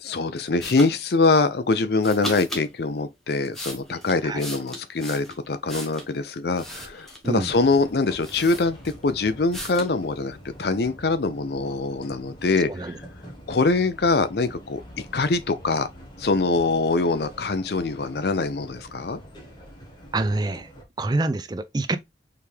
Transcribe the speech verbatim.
そうですね。品質はご自分が長い経験を持って、その高いレはい。ベルのものをお好きになれることは可能なわけですが、ただそうん。の、なんでしょう、中断ってこう自分からのものじゃなくて他人からのものなので、そうなんですよ。これが何かこう怒りとか、そのような感情にはならないものですか？あのね、これなんですけど、いか